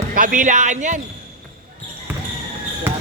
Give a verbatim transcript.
Kabilaan yan.